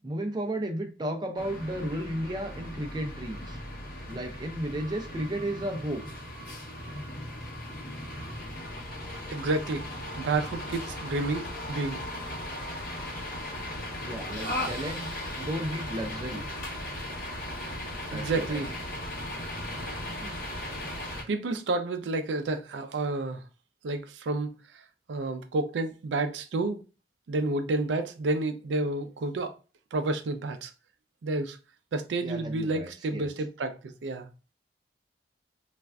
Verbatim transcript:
Moving forward, if we talk about the rural India in cricket dreams, like in villages, cricket is a hope. Exactly. Barefoot kids dreaming big. Yeah, like talent don't need luxury. That's what I Exactly. think. People start with like uh, the uh, uh, like from um, coconut bats to then wooden bats. Then it, they will go to professional bats. There's the stage Yeah, will like be the like bats. step by Yes. step practice. Yeah.